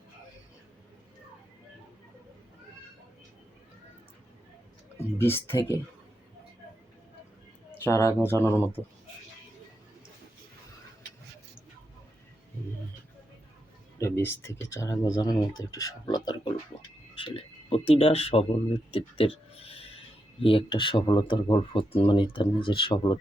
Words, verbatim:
বীজ থেকে চারা গজানোর মতো বীজ থেকে চারা গজানোর মতো একটি সফলতার গল্প। আসলে প্রতিটা সফল ব্যক্তিত্বের এই একটা সফলতার গল্প, মানে তার নিজের সফলতা